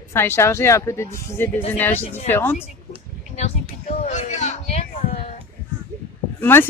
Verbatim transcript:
Ça est chargé un peu de diffuser des énergies différentes. Énergie plutôt euh, lumière. Euh... Moi,